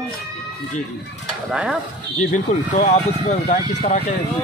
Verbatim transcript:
जी जी बताएं आप। जी बिल्कुल, तो आप उस पर बताएं किस तरह के